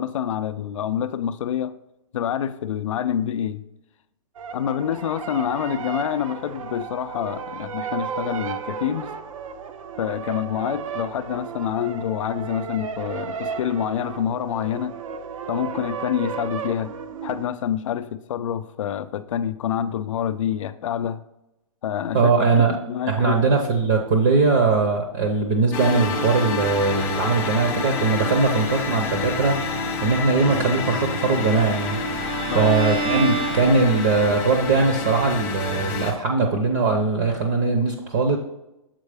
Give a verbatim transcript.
مثلا على العملات المصرية، تبقى عارف المعالم دي ايه. اما بالنسبة مثلا للعمل الجماعي، انا بحب بصراحة يعني احنا نشتغل كتيمز، ف- كمجموعات. لو حد مثلا عنده عجز مثلا في في سكيل معينة، في مهارة معينة، فممكن التاني يساعده فيها. حد مثلا مش عارف يتصرف، ف- فالتاني يكون عنده المهارة دي أعلى. فأنا شايف اه العمل انا الجماعي احنا كويس. عندنا في الكليه ال- بالنسبه يعني للحوار ال- العمل الجماعي كده، كنا دخلنا في نقاش مع الدكاتره ان احنا ايه ما نخليش مشروع تخرج جماعي يعني. اه. فكان كان ال- الرد يعني الصراحه اللي افحمنا كلنا وقال إيه، خلينا إيه، نسكت خالص.